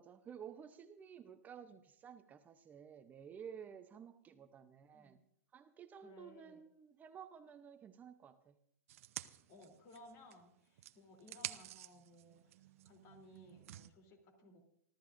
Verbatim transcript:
맞아. 그리고 호 시드니 물가가 좀 비싸니까 사실 매일 사 먹기보다는 음. 한 끼 그래. 정도는 해 먹으면은 괜찮을 것 같아. 어, 그러면 뭐 일어나서 뭐 간단히 뭐 조식 같은 거